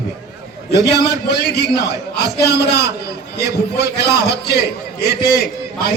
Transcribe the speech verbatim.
যদি আমার পল্লী ঠিক না হয়, আজকে আমরা যে ফুটবল খেলা হচ্ছে এতে